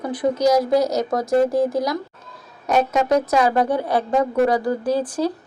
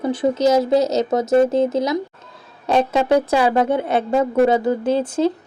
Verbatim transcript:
এখন শুকিয়ে আসবে। এই পর্যায়ে দিয়ে দিলাম এক কাপের চার ভাগের এক ভাগ গুঁড়া দুধ দিয়েছি।